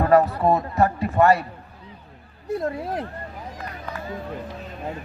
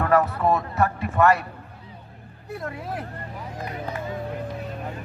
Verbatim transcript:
now score thirty-five.